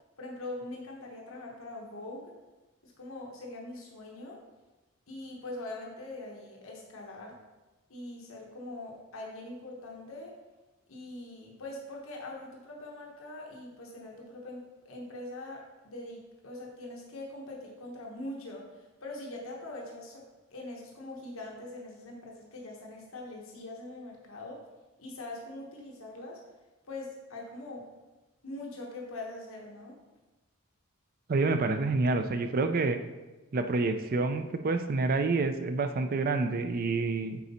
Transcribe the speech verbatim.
Por ejemplo, me encantaría trabajar para Vogue, es como, sería mi sueño, y pues obviamente de ahí escalar y ser como alguien importante, y pues porque abrir tu propia marca y pues tener tu propia em- empresa, dedic- o sea, tienes que competir contra mucho, pero si ya te aprovechas en esos como gigantes, en esas empresas que ya están establecidas en el mercado y sabes cómo utilizarlas, pues hay como mucho que puedes hacer, ¿no? Oye, me parece genial, o sea, yo creo que la proyección que puedes tener ahí es, es bastante grande y